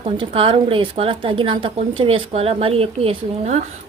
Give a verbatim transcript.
కొంచెం కారం కూడా వేసుకోవాలి, తగినంత కొంచెం వేసుకోవాలి, మరి ఎక్కువ వేసుకున్నా